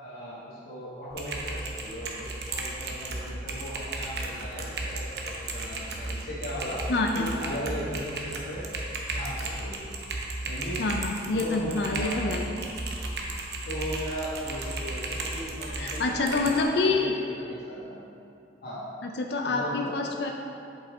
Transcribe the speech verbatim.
अ, उसको ऑटोमेट कर सकती हो तो वो अपने आप होता है। अ, इससे क्या होगा हाँ, कि हाँ। अलग-अलग बिज़नेस जो है हाँ, नहीं हाँ, हाँ। ये तो तो हाँ, ये तो है। तो मेरा यही है कि मतलब अच्छा, तो मतलब कि ये करना नहीं चाहता। हाँ, अच्छा, तो आपकी तो फर्स्ट वे